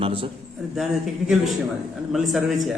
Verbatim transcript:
Sir దాని technical విషయం అది మళ్ళీ సర్వే చేయాలి.